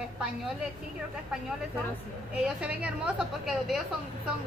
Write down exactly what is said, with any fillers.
Españoles, sí, creo que españoles son. Sí. Ellos se ven hermosos porque los de ellos son, son